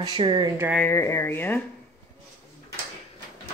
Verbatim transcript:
washer and dryer area.